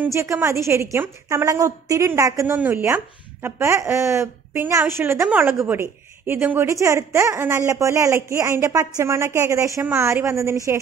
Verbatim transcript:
ഇഞ്ചിയൊക്കെ മതി ശരിക്കും, നമ്മളങ്ങ് ഒത്തിരി ഉണ്ടാക്കുന്നൊന്നുമില്ല. അപ്പം പിന്നെ ആവശ്യമുള്ളത് മുളക് പൊടി, ഇതും കൂടി ചേർത്ത് നല്ലപോലെ ഇളക്കി അതിൻ്റെ പച്ചമണമൊക്കെ ഏകദേശം മാറി വന്നതിന് ശേഷം